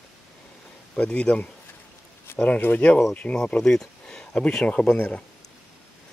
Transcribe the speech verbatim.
под видом оранжевого дьявола очень много продают обычного хабанера.